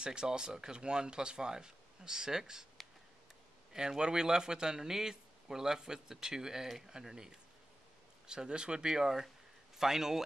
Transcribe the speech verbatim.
six also, because one plus five. six. And what are we left with underneath? We're left with the two a underneath. So this would be our final